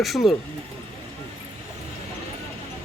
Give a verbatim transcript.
সুন্দর।